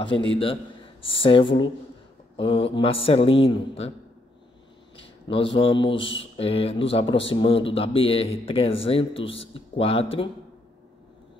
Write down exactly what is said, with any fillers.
Avenida Sévolo uh, Marcelino, né? Nós vamos é, nos aproximando da B R trezentos e quatro,